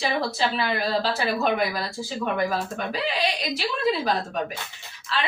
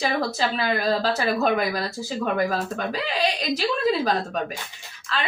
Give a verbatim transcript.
যারা হচ্ছে আপনার বাচ্চারা ঘর বাড়ি বানাচ্ছে সে ঘর বাড়ি বানাতে পারবে, যে কোনো জিনিস বানাতে পারবে। আর